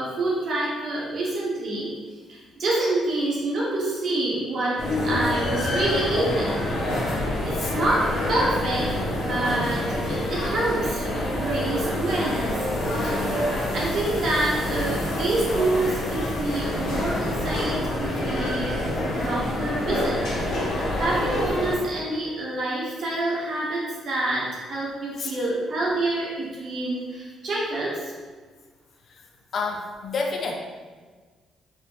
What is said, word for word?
food tracker recently, just in case, you know, to see what I was really eating. It's not perfect, but it, it helps raise awareness. I think that uh, these tools give me more insight into the doctor visit. Have you noticed any lifestyle habits that help you feel healthier between checkups? Um, definitely.